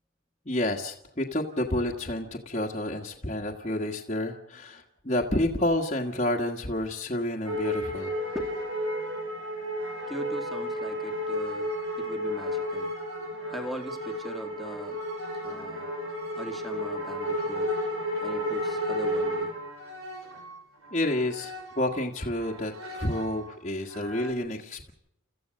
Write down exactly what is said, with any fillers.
Yes, we took the bullet train to Kyoto and spent a few days there. The peoples and gardens were serene and beautiful. Kyoto sounds like it uh, it will be magical. I've always picture of the uh, Arishama bamboo grove and it looks otherworldly. It is. Walking through that grove is a really unique experience.